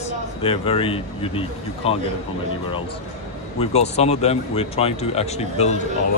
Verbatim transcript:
They're very unique. You can't get it from anywhere else. We've got some of them. We're trying to actually build our